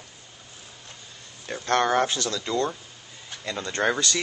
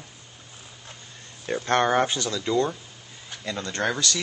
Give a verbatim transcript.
There are power options on the door and on the driver's seat.